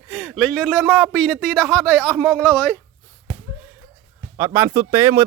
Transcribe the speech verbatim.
เลยเลื่อนเลื่อนมาปีนตีได้ฮอตเลยอ่ะมองเลยอดบานสุดเตะมือ